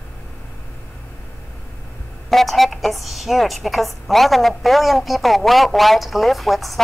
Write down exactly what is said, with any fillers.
The attack is huge because more than a billion people worldwide live with